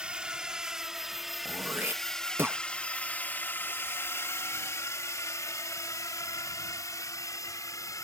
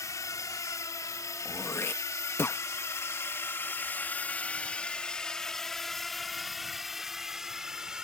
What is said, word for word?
(no speech)